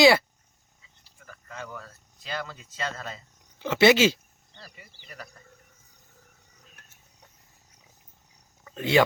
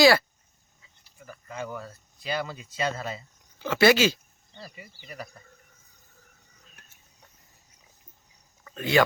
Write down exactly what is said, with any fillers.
काय बा चहा म्हणजे चहा झालाय प्यागी या